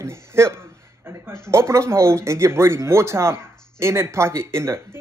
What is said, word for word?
hip, open up some holes, and give Brady more time in that pocket in the